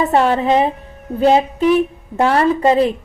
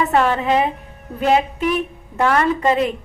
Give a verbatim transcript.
सार है, व्यक्ति दान करे